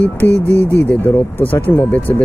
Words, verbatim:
ピーピーディーディー でドロップ先も別々